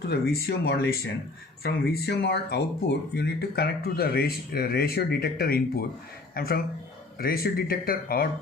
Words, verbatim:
to the V C O modulation. From V C O mod output, you need to connect to the ratio, uh, ratio detector input, and from ratio detector out